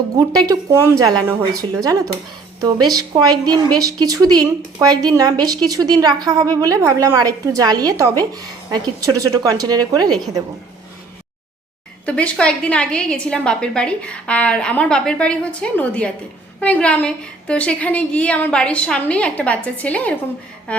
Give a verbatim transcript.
গুড়টা একটু কম জ্বালানো হয়েছিল জানো তো। তো বেশ কয়েকদিন বেশ কিছুদিন কয়েকদিন না বেশ কিছুদিন রাখা হবে বলে ভাবলাম আর একটু জ্বালিয়ে তবে ছোটো ছোটো কন্টেনারে করে রেখে দেবো। তো বেশ কয়েকদিন আগে গেছিলাম বাপের বাড়ি, আর আমার বাপের বাড়ি হচ্ছে নদিয়াতে, মানে গ্রামে। তো সেখানে গিয়ে আমার বাড়ির সামনেই একটা বাচ্চা ছেলে এরকম